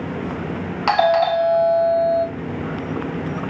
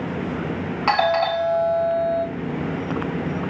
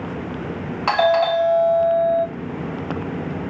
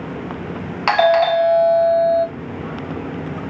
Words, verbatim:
(no speech)